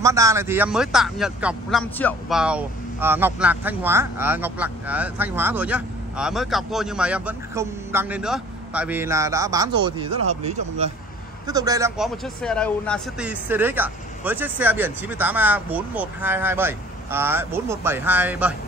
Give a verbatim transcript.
Mazda này thì em mới tạm nhận cọc năm triệu vào à, Ngọc Lạc Thanh Hóa, à, Ngọc Lạc à, Thanh Hóa rồi nhá. À, mới cọc thôi nhưng mà em vẫn không đăng lên nữa, tại vì là đã bán rồi thì rất là hợp lý cho mọi người. Tiếp tục đây em có một chiếc xe Daytona City xê đê ích ạ, với chiếc xe biển chín tám A bốn một hai hai bảy, à, bốn một bảy hai bảy.